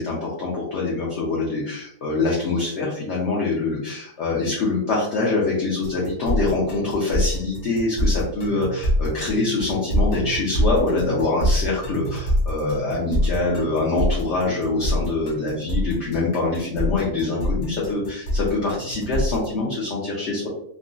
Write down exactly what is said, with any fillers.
C'est important pour toi d'aimer recevoir des, heu, l'atmosphère finalement, les le le heu, est-ce que le partage avec les autres habitants, des rencontres facilitées, est-ce que ça peut, heu heu, créer ce sentiment d'être chez soi, voilà, d'avoir un cercle, heu, amical, heu, un entourage, au sein de de la ville et puis même parler finalement avec des inconnus, ça peut ça peut participer à ce sentiment de se sentir chez soi?